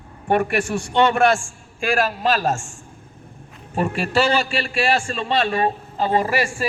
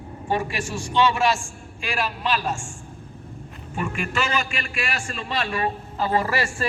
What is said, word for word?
porque sus obras eran malas. Porque todo aquel que hace lo malo aborrece